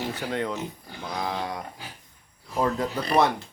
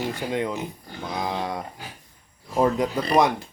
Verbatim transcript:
isa na yon, mga or that that one,